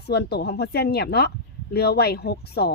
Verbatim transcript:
ส่วนตัวของพอเซียนเงียบเนาะเหลือไว้หกสอง